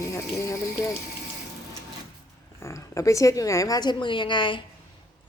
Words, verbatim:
นี่ครับนี่ครับเพื่อนๆอ่าเราไปเช็ดอยู่ไหนผ้าเช็ดมือยังไง